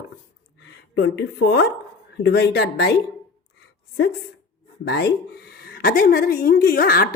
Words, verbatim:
twenty-four divided by six by அதே மாதிரி இங்கேயும்